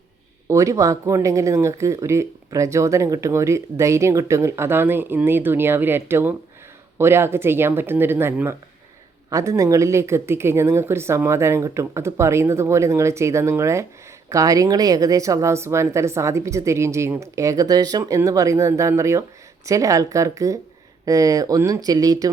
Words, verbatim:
ഒരു വാക്കുകൊണ്ടെങ്കിൽ നിങ്ങൾക്ക് ഒരു പ്രചോദനം കിട്ടുമെങ്കിൽ ഒരു ധൈര്യം കിട്ടുമെങ്കിൽ അതാണ് ഇന്ന് ഈ ദുനിയാവിൽ ഏറ്റവും ഒരാൾക്ക് ചെയ്യാൻ പറ്റുന്നൊരു നന്മ. അത് നിങ്ങളിലേക്ക് എത്തിക്കഴിഞ്ഞാൽ നിങ്ങൾക്കൊരു സമാധാനം കിട്ടും. അത് പറയുന്നത് പോലെ നിങ്ങൾ ചെയ്താൽ നിങ്ങളെ കാര്യങ്ങൾ ഏകദേശം അല്ലാഹു സുബ്ഹാനഹു വ തആല സാധിപ്പിച്ച് തരികയും ചെയ്യും. ഏകദേശം എന്ന് പറയുന്നത് എന്താണെന്നറിയോ, ചില ആൾക്കാർക്ക് ഒന്നും ചൊല്ലിയിട്ടും